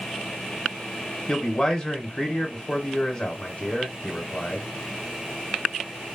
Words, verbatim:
"You'll be wiser and greedier before the year is out, my dear," he replied.